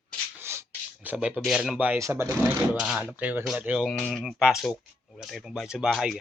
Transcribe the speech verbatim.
Sabay pabayaran ng bahay Sabado mga idol. Hanap tayo kasi wala tayong pasok. Wala tayong bayad sa bahay.